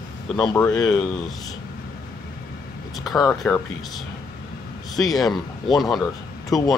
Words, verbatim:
The number is, it's a car care piece, C M one hundred two one.